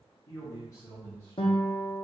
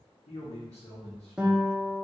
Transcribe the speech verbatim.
Io mix on this.